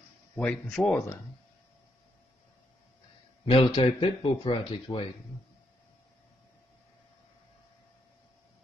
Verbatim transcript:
waiting for them. Military Pitbull Project waiting.